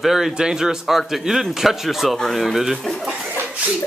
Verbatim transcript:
Very dangerous Arctic. You didn't cut yourself or anything, did you?